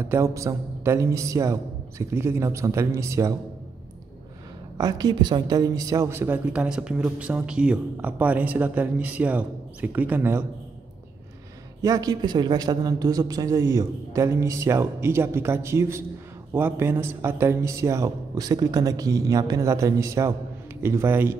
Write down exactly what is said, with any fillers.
até a opção tela inicial. Você clica aqui na opção tela inicial. Aqui, pessoal, em tela inicial, você vai clicar nessa primeira opção aqui, ó, aparência da tela inicial. Você clica nela. E aqui, pessoal, ele vai estar dando duas opções aí, ó, tela inicial e de aplicativos ou apenas a tela inicial. Você clicando aqui em apenas a tela inicial, ele vai